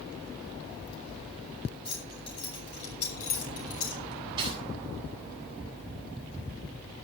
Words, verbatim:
(no speech)